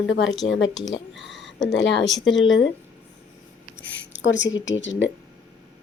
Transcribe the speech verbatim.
കൊണ്ട് പറിക്കാൻ പറ്റിയില്ല. അപ്പം എന്നാലും ആവശ്യത്തിനുള്ളത് കുറച്ച് കിട്ടിയിട്ടുണ്ട്.